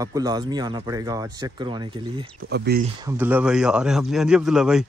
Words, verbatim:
आपको लाजमी आना पड़ेगा आज चेक करवाने के लिए। तो अभी अब्दुल्ला भाई आ रहे हैं। हाँ जी अब्दुल्ला भाई,